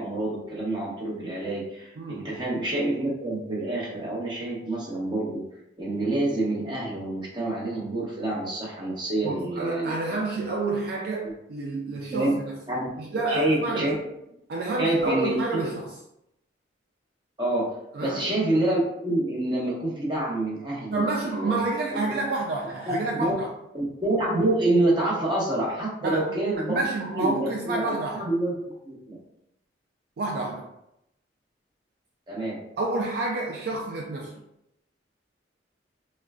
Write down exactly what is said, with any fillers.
الأمراض واتكلمنا عن طرق العلاج، إمم. أنت فاهم؟ شايف مثلًا في الآخر أو أنا شايف مثلًا برضه إن لازم الأهل والمجتمع ليهم دور في دعم الصحة النفسية بُص، لل أنا لل أنا هامشي أول حاجة لل للشخص فاهم؟ نفسه، يعني مش لا، لأ، شايف اسمعني شايف بس، أنا هامشي شايف أول إن حاجة للشخص. آه، بس أنا شايف إن لمّا يكون إن لمّا يكون في دعم من طب أهله ماشي، ما أنا هاجي لك هاجي لك واحدة، واحدة، هاجي لك واحدة، واحدة. الدور إنه يتعافى أسرع حتى ما أنا لو كانت برضه ماشي، ما هو ممكن اسمعني واحدة، واحدة، واحدة، واحدة. تمام. أول حاجة الشخص ذات نفسه.